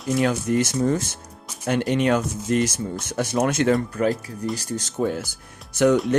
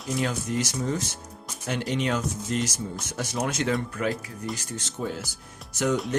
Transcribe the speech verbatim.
any of these moves and any of these moves, as long as you don't break these two squares. So let's